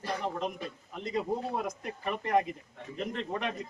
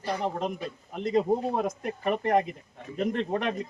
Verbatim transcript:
ಉಡನ್ಬೈ ಅಲ್ಲಿಗೆ ಹೋಗುವ ರಸ್ತೆ ಕಳಪೆ ಆಗಿದೆ, ಜನರಿಗೆ ಓಡಾಡ್ಲಿಕ್ಕೆ